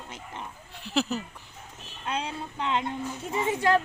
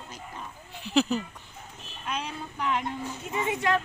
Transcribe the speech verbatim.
Ayaw mo paano mo. Dito si Job.